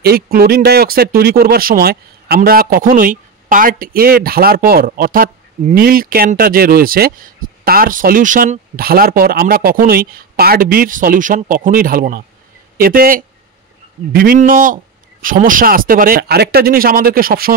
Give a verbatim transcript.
এই chlorine dioxide তৈরি করবার সময় আমরা কখনোই পার্ট এ ঢালার পর অর্থাৎ নীল ক্যানটা যে রয়েছে তার সলিউশন ঢালার পর আমরা কখনোই পার্ট বির সলিউশন কখনোই ঢালবো না, এতে বিভিন্ন সমস্যা আসতে পারে। আরেকটা জিনিস আমাদেরকে সবসময়